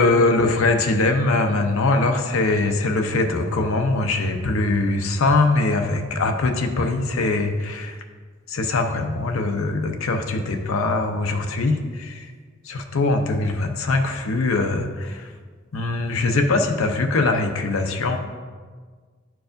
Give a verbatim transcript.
Euh, le vrai dilemme euh, maintenant, alors c'est c'est le fait de comment manger plus sain, mais avec à petit prix. C'est c'est ça vraiment le, le cœur du débat aujourd'hui, surtout en deux mille vingt-cinq, vu, euh, hmm, je ne sais pas si tu as vu que la régulation